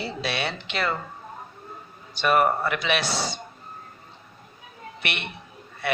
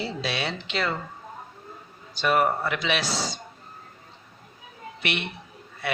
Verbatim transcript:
then Q. So replace P